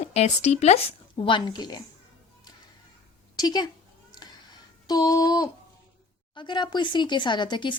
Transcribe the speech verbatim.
S T plus one के लिए। ठीक है, तो अगर आपको इस तरीके से आ जाता है कि